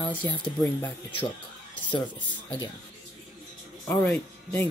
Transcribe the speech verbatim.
Now you have to bring back the truck to service again. Alright, thanks.